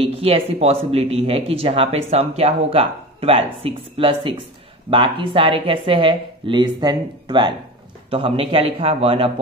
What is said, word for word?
एक ही ऐसी पॉसिबिलिटी है कि जहां पे सम क्या होगा ट्वेल्व, सिक्स प्लस सिक्स, बाकी सारे कैसे है लेस देन ट्वेल्व। तो हमने क्या लिखा वन अपॉन